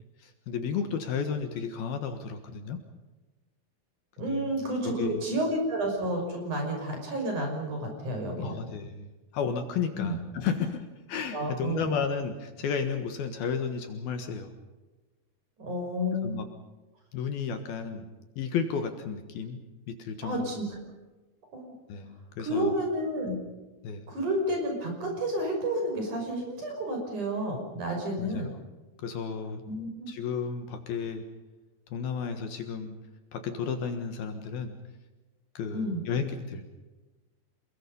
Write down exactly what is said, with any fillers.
근데 미국도 자외선이 되게 강하다고 들었거든요. 근데 음 그렇죠. 그 거기 지역에 따라서 좀 많이 다 차이가 나는 것 같아요 아 여기는. 네. 아 워낙 크니까. 음. 아 음. 동남아는 제가 있는 곳은 자외선이 정말 세요. 그래서 어. 막 눈이 약간 익을 것 같은 느낌이 들 아 정도로 진짜 어 네. 그래서 그러면은 네. 그럴 때는 바깥에서 활동하는 게 사실 힘들 것 같아요 낮에는. 맞아요. 그래서 음. 지금 밖에 동남아에서 지금 밖에 돌아다니는 사람들은 그 음. 여행객들